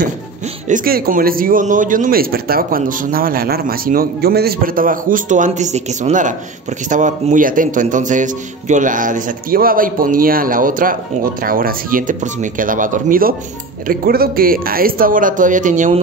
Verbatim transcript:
Es que, como les digo, no, yo no me despertaba cuando sonaba la alarma, sino yo me despertaba justo antes de que sonara, porque estaba muy atento. Entonces yo la desactivaba y ponía la otra, otra hora siguiente por si me quedaba dormido. Recuerdo que a esta hora todavía tenía un